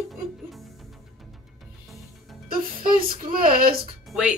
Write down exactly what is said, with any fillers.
The face mask. Wait.